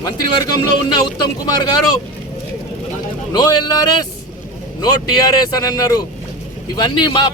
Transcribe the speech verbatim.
మంత్రివర్గంలో ఉన్న ఉత్తమ్ కుమార్ గారు నో ఎల్ఆర్ఎస్ నో టిఆర్ఎస్ అని అన్నారు. ఇవన్నీ మా